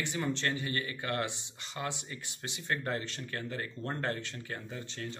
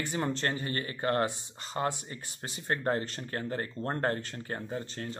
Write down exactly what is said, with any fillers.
maximum change है ये एक ख़ास एक स्पेसिफिक डायरेक्शन के अंदर, एक वन डायरेक्शन के अंदर चेंज